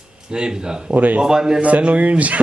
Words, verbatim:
Neyi bir daha? Orayı. Babaanneni Sen oyuncu.